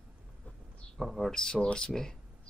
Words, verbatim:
और सोर्स में